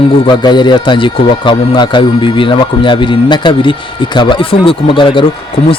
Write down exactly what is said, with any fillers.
ngurwaga yari yatangiye kubakwa mu mwaka wa bibiri na makumyabiri na kabiri ikaba ifunguye ku mugaragaro ku munsi